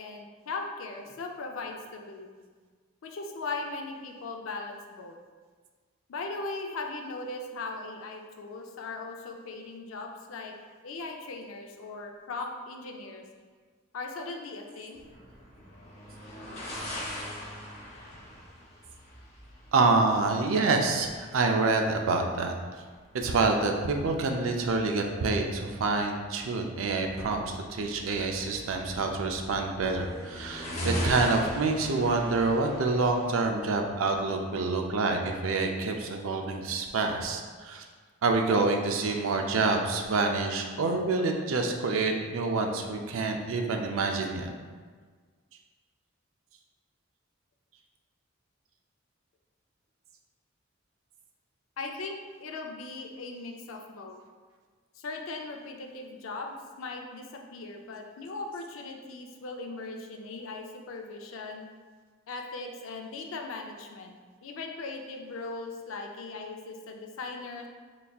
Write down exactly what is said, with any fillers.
and healthcare still provide stability, which is why many people balance both. By the way, have you noticed how A I tools are also creating jobs like A I trainers or prompt engineers are suddenly a thing? Uh, yes, I read about that. It's wild that people can literally get paid to fine tune A I prompts to teach A I systems how to respond better. It kind of makes you wonder what the long term job outlook will look like if A I keeps evolving this fast. Are we going to see more jobs vanish, or will it just create new ones we can't even imagine yet? I think it'll be a mix of both. Certain repetitive jobs might disappear, but new opportunities will emerge in A I supervision, ethics, and data management. Even creative roles like A I assistant designer